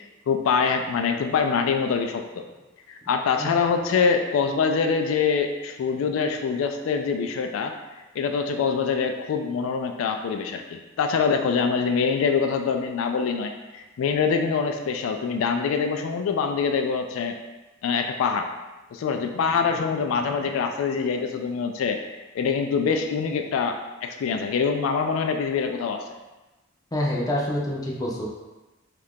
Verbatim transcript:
খুব পায়ে মানে একদম পায়ে মাটির মতো আর কি শক্ত। আর তাছাড়া হচ্ছে কক্সবাজারের যে সূর্যোদয় সূর্যাস্তের যে বিষয়টা, এটা তো হচ্ছে কক্সবাজারে খুব মনোরম একটা পরিবেশ আর কি। তাছাড়া দেখো যে আমরা যদি মেরিন ড্রাইভের কথা তো আমি না বললেই নয়, মেরিন ড্রাইভে কিন্তু অনেক স্পেশাল, তুমি ডান দিকে দেখো সমুদ্র, বাম দিকে দেখবো হচ্ছে আহ, একটা পাহাড়। বুঝতে পারছো, পাহাড় আর সমুদ্র মাঝামাঝি একটা রাস্তা দিয়ে যে যাইতেছো তুমি হচ্ছে, এটা কিন্তু বেশ ইউনিক একটা এক্সপিরিয়েন্স আর কি। এরকম আমার মনে হয় না পৃথিবীর আর কোথাও আছে। হ্যাঁ হ্যাঁ, এটা আসলে তুমি ঠিক বলছো।